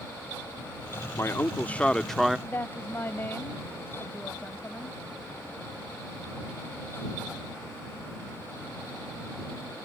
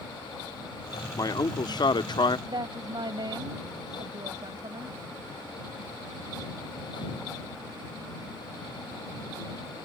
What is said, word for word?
My uncle shot a tri- That is my name, said the old gentleman.